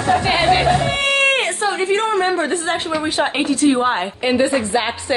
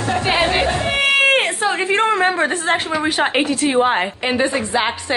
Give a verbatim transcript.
Damn it. So if you don't remember, this is actually where we shot A T T U I in this exact same